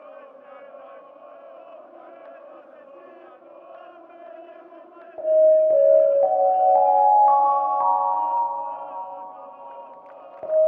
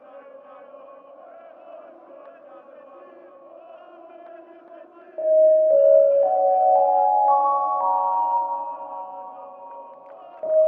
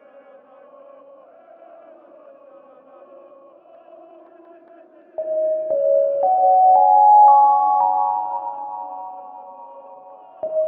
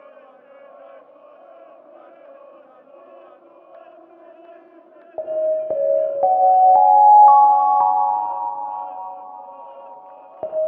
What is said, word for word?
(no speech)